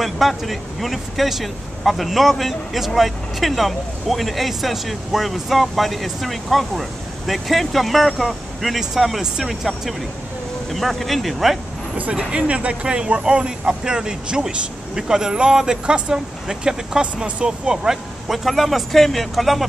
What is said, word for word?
Went back to the unification of the northern Israelite kingdom, or in the eighth century, were resolved by the Assyrian conqueror. They came to America during this time of the Assyrian captivity. The American Indian, right? They said the Indians, they claim, were only apparently Jewish because the law, the custom, they kept the custom and so forth, right? When Columbus came here, Columbus